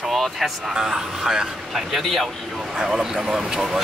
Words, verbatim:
坐 Tesla 啊，係啊，係有啲猶豫喎。係我諗緊，我有冇坐過？